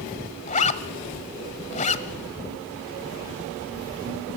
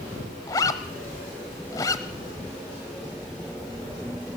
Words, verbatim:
(no speech)